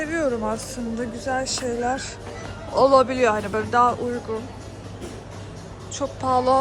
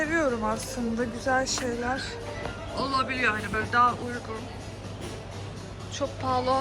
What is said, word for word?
Seviyorum aslında, güzel şeyler olabiliyor hani böyle daha uygun. Çok pahalı